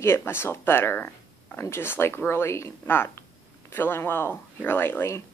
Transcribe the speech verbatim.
get myself better. I'm just like really not feeling well here lately.